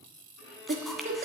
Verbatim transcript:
(no speech)